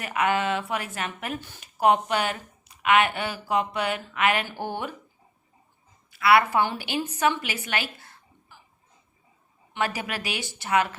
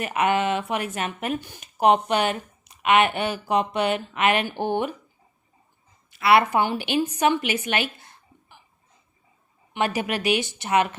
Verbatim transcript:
uh, for example copper, uh, copper, iron ore are found in some place like Madhya Pradesh, Jharkhand.